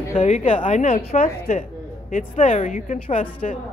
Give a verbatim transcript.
So you go, I know, trust it. It's there, you can trust it.